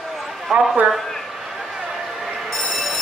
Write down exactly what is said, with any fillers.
All clear.